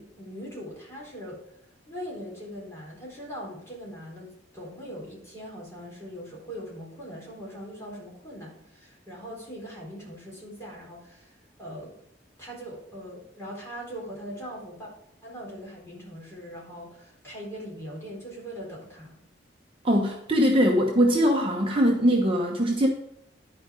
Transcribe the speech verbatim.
女主她是为了这个男，她知道这个男的总会有一天好像是有时会有什么困难，生活上遇到什么困难，然后去一个海滨城市休假，然后呃，她就呃，然后她就和她的丈夫搬搬到这个海滨城市，然后开一个理疗店，就是为了等他。哦，对对对，我我记得我好像看了那个就是介